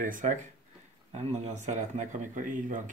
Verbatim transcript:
részek nem nagyon szeretnek, amikor így van